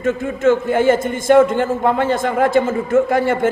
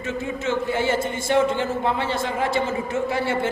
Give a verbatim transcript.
Duduk-duduk di ayat Jelisau dengan umpamanya sang raja mendudukkannya